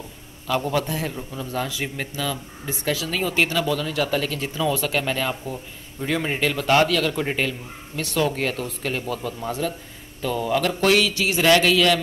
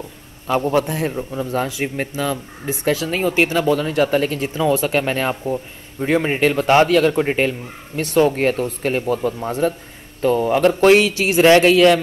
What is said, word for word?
आपको पता है रमज़ान शरीफ में इतना डिस्कशन नहीं होती, इतना बोला नहीं जाता, लेकिन जितना हो सका मैंने आपको वीडियो में डिटेल बता दी। अगर कोई डिटेल मिस हो गई है तो उसके लिए बहुत बहुत माजरत। तो अगर कोई चीज़ रह गई है